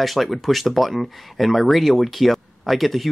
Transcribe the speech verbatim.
flashlight would push the button and my radio would key up, I'd get the huge